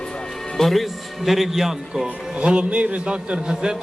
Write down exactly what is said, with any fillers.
Борис Дерев'янко, головний редактор газети